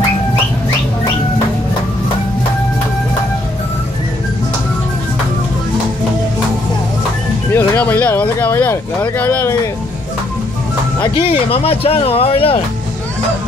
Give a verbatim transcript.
Mira, se queda a bailar, va a sacar a bailar, se va a sacar a bailar aquí. Aquí, mamá Chano va a bailar.